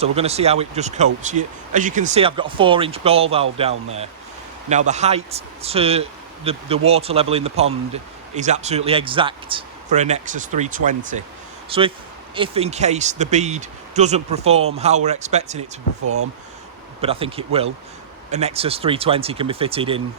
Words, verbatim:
So we're going to see how it just copes. You, as you can see, I've got a four inch ball valve down there. Now the height to the, the water level in the pond is absolutely exact for a Nexus three twenty. So if, if in case the bead doesn't perform how we're expecting it to perform, but I think it will, a Nexus three twenty can be fitted in